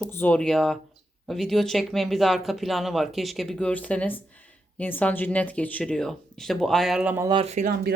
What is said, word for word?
Çok zor ya. Video çekmeyin, bir de arka planı var. Keşke bir görseniz. İnsan cinnet geçiriyor. İşte bu ayarlamalar falan biraz